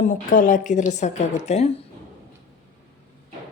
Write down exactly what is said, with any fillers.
ಮುಕ್ಕಾಲು ಹಾಕಿದರೆ ಸಾಕಾಗುತ್ತೆ.